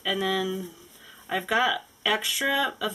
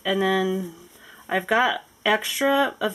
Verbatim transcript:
And then I've got extra of